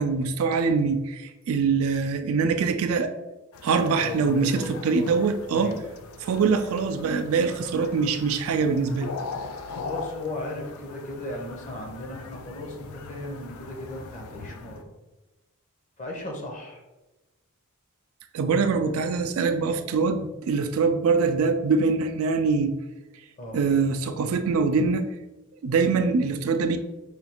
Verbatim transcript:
ومستوى عالي إن ال إن أنا كده، كده هاربح لو مشيت في الطريق دوّة آه، فهو بيقول لك خلاص بقى باقي الخسارات مش مش حاجة بالنسبة لي. خلاص هو عارف كده كده، يعني مثلا عندنا احنا خلاص انت فاهم ان كده كده انت هتعيش مرة، فعيشها صح. طب برضك أنا كنت عايز أسألك بقى افتراض الافتراض برضك ده بما إن إحنا يعني اه آآ ثقافتنا وديننا دايمًا الافتراض ده